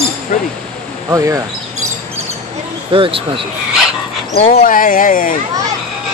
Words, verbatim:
Pretty. Oh yeah. Very expensive. Oh, hey, hey, hey.